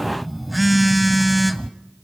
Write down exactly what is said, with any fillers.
(no speech)